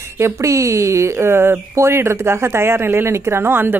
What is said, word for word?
எப்படி போரிடுறதுக்காக தயார் நிலையில நிக்கிறானோ அந்த